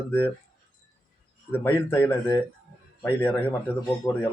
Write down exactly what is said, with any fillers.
வந்து இது மயில் தைலம், இது மயில் இறகு மற்றது போக்குவரத்து